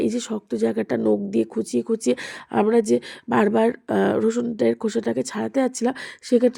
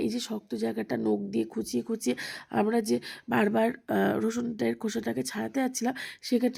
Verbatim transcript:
এই যে শক্ত জায়গাটা নখ দিয়ে খুঁচিয়ে খুঁচিয়ে আমরা যে বারবার রসুনটার খোসাটাকে ছাড়াতে যাচ্ছিলাম, সেক্ষেত্রে